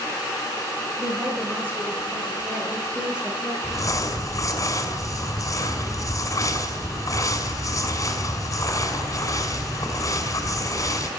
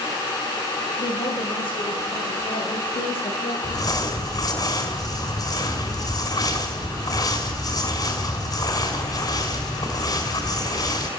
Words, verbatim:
We had the master with the magic ball. Please let me.